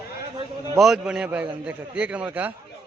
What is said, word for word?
बहुत बढ़िया बैगन देख सकते हैं, एक नंबर का।